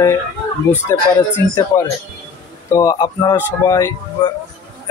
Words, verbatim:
বুঝতে পারে, চিনতে পারে। তো আপনারা সবাই